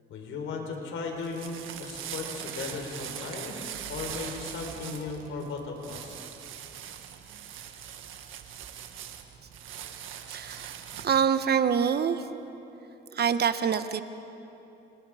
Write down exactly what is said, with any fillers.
Would you want to try doing a sport together sometime? Or maybe something new for both of us? Um, for me, I definitely